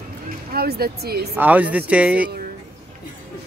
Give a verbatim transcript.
How is the tea? Is How is the tea?